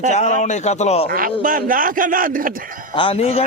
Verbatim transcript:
చాలా ఉన్నాయి కథలు. నాకన్నా నీకన్నా